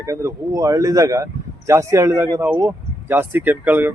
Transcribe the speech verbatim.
ಯಾಕಂದ್ರೆ ಹೂವು ಅರಳಿದಾಗ ಜಾಸ್ತಿ ಅರಳಿದಾಗ ನಾವು ಜಾಸ್ತಿ ಕೆಮಿಕಲ್